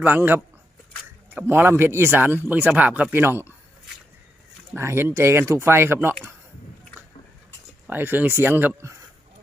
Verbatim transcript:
หวังครับกับหมอลำเพชรอีสานเบิ่งสภาพครับพี่น้องน่าเห็นใจกันทุกไฟครับเนาะไฟเครื่องเสียงครับ